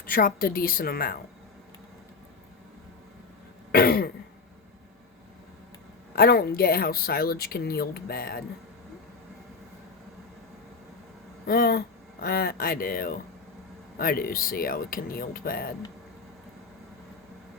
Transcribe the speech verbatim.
dropped a decent amount. I don't get how silage can yield bad. Well, I, I do. I do see how it can yield bad.